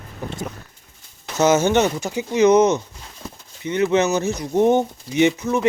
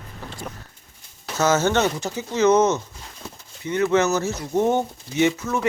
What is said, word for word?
자, 현장에 도착했고요. 비닐 보양을 해주고 위에 플로백